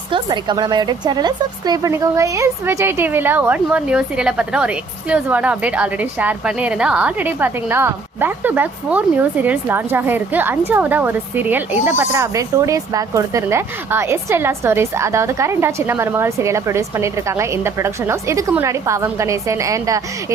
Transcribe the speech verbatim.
மறக்காம நம்ம யூடியூப் சேனலை சப்ஸ்கிரைப் பண்ணிக்கோங்க. எஸ் விஜய் டிவில ஒன் மோர் நியூஸ் சீரியலை பார்த்தீங்கன்னா ஒரு எக்ஸ்க்ளூசிவான அப்டேட் ஆல்ரெடி ஷேர் பண்ணியிருந்தேன். ஆல்ரெடி பார்த்தீங்கன்னா back to back four new serials launch ஆக இருக்கு. அஞ்சாவதா ஒரு சீரியல் இந்த பத்திரம் update two days back கொடுத்திருந்தேன். Estella stories, அதாவது கரண்டா சின்ன மருமகள் சீரியலை ப்ரொடியூஸ் பண்ணிட்டு இருக்காங்க இந்த ப்ரொடக்ஷன் ஹவுஸ். இதுக்கு முன்னாடி பாவம் கணேசன் அண்ட்